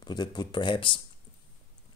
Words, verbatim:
would, would perhaps